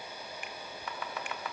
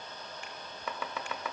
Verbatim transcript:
(no speech)